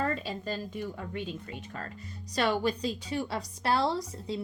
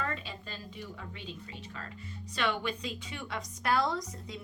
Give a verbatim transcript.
card and then do a reading for each card. So with the Two of Spells, the